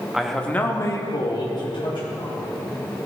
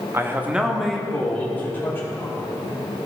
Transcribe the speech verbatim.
I have now made bold to touch upon